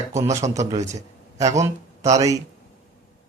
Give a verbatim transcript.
কন্যা সন্তান রয়েছে। এখন তার এই